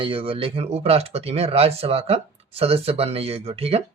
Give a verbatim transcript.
योग्य हो, लेकिन उपराष्ट्रपति में राज्यसभा का सदस्य बनने योग्य हो। ठीक है।